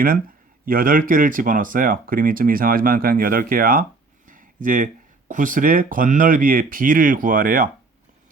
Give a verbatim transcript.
여기는 여덟 개를 집어넣었어요. 그림이 좀 이상하지만 그냥 여덟 개야. 이제 구슬의 겉넓이의 B를 구하래요.